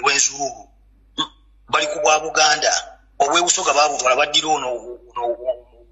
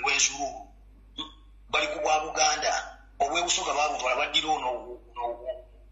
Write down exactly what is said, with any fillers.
w'ensululu bali ku bwa Buganda obwebusoga baabutwala baddira ono